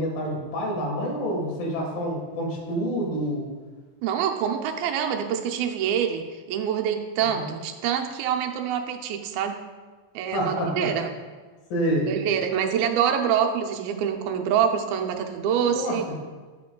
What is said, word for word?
do pai ou da mãe, ou vocês já são pão de tudo? Não, eu como pra caramba. Depois que eu tive ele, engordei tanto, de tanto que aumentou meu apetite, sabe? É uma doideira. Sei. Doideira. Mas ele adora brócolis. A gente já come come brócolis, come batata doce. Nossa,